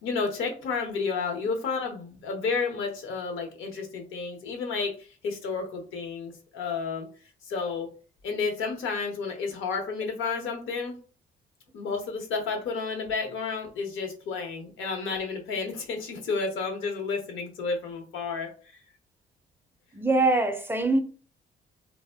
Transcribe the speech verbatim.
you know, check Prime Video out. You'll find a, a very much uh like interesting things, even like historical things. Um, so and then sometimes when it's hard for me to find something, most of the stuff I put on in the background is just playing, and I'm not even paying attention to it, so I'm just listening to it from afar. Yeah, same